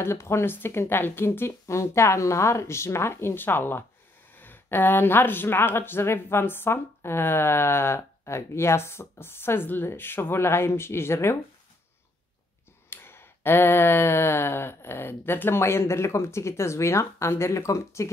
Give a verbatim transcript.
هذا البرونوستيك نتاع الكينتي نتاع نهار الجمعه ان شاء الله. آه نهار الجمعه غتجري في فانسان آه يا الصيز الشوفو اللي غيمشي يجريو. آه درت المهم ندير لكم التيكيته زوينه، غندير لكم